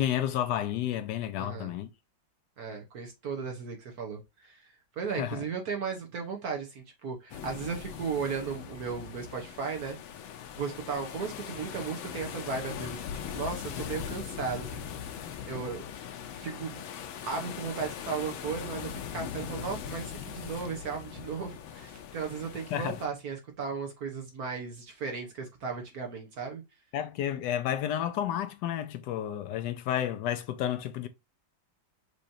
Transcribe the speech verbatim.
Engenheiros do Havaí é bem legal Aham. também. É, conheço todas essas aí que você falou. Pois é, inclusive eu tenho mais, eu tenho vontade, assim, tipo, às vezes eu fico olhando o meu, meu Spotify, né? Vou escutar, como eu escuto muita música, tem essa vibe, às vezes, tipo, nossa, eu tô meio cansado. Eu fico, abro com vontade de escutar alguma coisa, mas eu fico café e falo, nossa, mas isso aqui de novo, esse álbum de novo. Então, às vezes eu tenho que voltar, assim, a escutar umas coisas mais diferentes que eu escutava antigamente, sabe? É porque é, vai virando automático, né? Tipo, a gente vai, vai escutando um tipo de